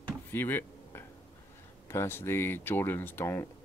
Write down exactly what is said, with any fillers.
view it. Personally, Jordans don't